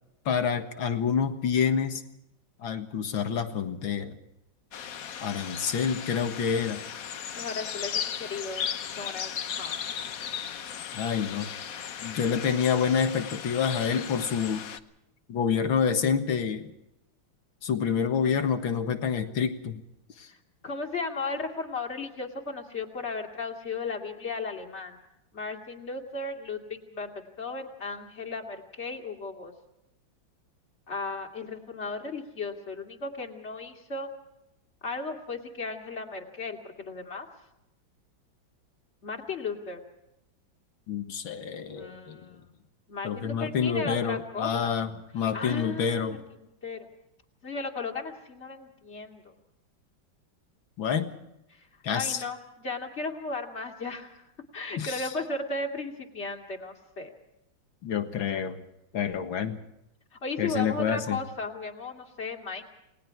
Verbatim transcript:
para algunos bienes al cruzar la frontera. Arancel creo que era. Los aranceles sugeridos son aranceles. Ay, no. Yo le tenía buenas expectativas a él por su gobierno decente, su primer gobierno que no fue tan estricto. ¿Cómo se llamaba el reformador religioso conocido por haber traducido la Biblia al alemán? Martin Luther, Ludwig van Beethoven, Angela Merkel, Hugo Boss. Ah, el reformador religioso, el único que no hizo algo fue sí que Angela Merkel, porque los demás. Martin Luther. No sé. Mm, Martin Creo que Luther Martin King Lutero. Ah, Martin ah, Lutero. Lutero. Si me lo colocan así, no lo entiendo. Bueno, casi. Ay, no, ya no quiero jugar más, ya. Creo que fue suerte de principiante, no sé. Yo creo, pero bueno. Oye, si jugamos otra cosa, juguemos, no sé, Mike.